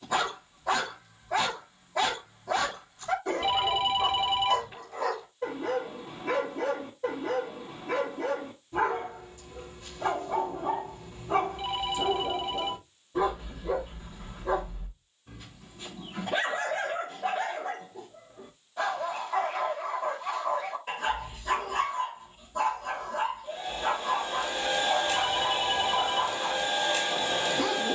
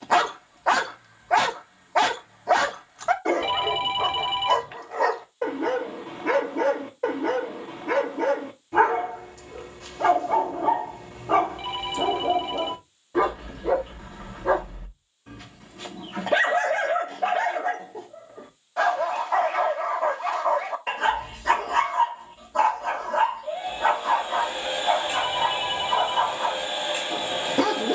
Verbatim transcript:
(no speech)